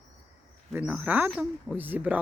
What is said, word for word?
виноградом. Ось зібрали